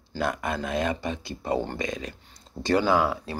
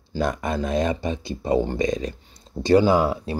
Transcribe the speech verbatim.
na anayapa kipaumbele. Ukiona ni